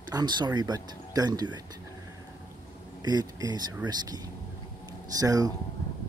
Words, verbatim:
I'm sorry, but don't do it. It is risky. So